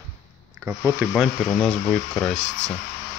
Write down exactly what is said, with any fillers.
Капот и бампер у нас будет краситься.